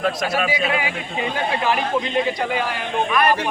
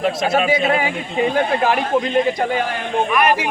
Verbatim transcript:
अच्छा देख रहे हैं कि ठेले से गाड़ी को भी लेके चले आए हैं लोग।